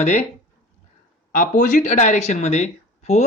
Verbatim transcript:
मध्ये opposite direction मध्ये four